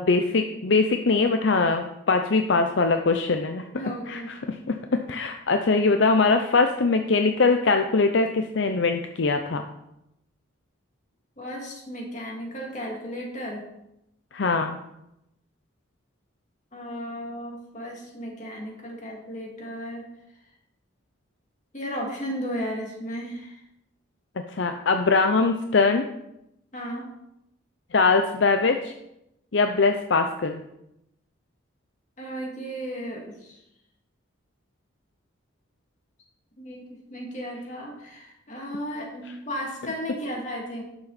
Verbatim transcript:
Basic basic नहीं है but हाँ पांचवी पास वाला क्वेश्चन है। ओके। अच्छा ये बता, हमारा फर्स्ट मैकेनिकल कैलकुलेटर किसने इन्वेंट किया था? First mechanical calculator. हाँ। First mechanical calculator. यार ऑप्शन दो यार इसमें। अच्छा, अब्राहम स्टर्न, हाँ। चार्ल्स बेबेज या ब्लेस पास्कल? अ, ये ये किसने किया था? आ, पास्कल ने किया था आई थिंक।